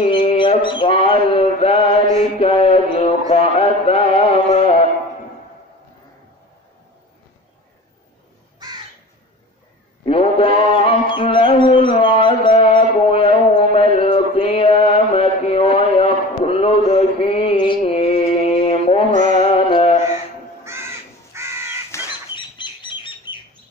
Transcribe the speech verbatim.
يفعل ذلك يلقى أثاما يضاعف له العذاب يوم القيامة ويخلد فيه مهانا